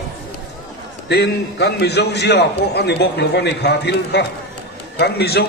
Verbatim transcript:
tin kan mi zo zia po ani bok lovani kha thil kha kan mi zo